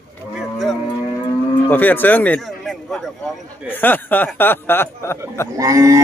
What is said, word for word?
ประเภทเซิงนี่แม่นก็จะของ